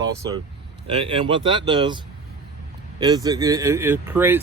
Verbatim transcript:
also. And, and what that does is it, it, it creates